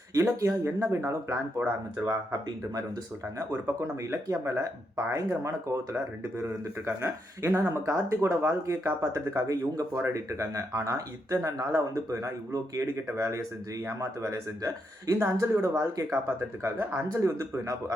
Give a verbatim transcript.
இலக்கியா என்ன வேணாலும் பிளான் போட ஆரம்பிச்சிருவா அப்படின்ற மாதிரி வந்து சொல்கிறாங்க. ஒரு பக்கம் நம்ம இலக்கியா மேலே பயங்கரமான கோவத்தில் ரெண்டு பேரும் இருந்துட்டு இருக்காங்க. ஏன்னா நம்ம கார்த்திகோட வாழ்க்கையை காப்பாற்றுறதுக்காக இவங்க போராடிட்டு இருக்காங்க. ஆனால் இத்தனை நாளாக வந்து போயினா இவ்வளோ கேடு கெட்ட வேலையை செஞ்சு ஏமாத்து வேலையை செஞ்ச இந்த அஞ்சலியோட வாழ்க்கையை காப்பாற்றுறதுக்காக அஞ்சலி வந்து போயினா